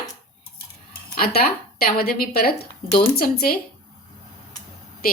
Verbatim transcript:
आता त्यामध्ये मी परत दोन चमचे